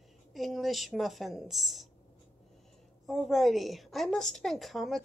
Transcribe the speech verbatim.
English muffins. Alrighty, I must have been comic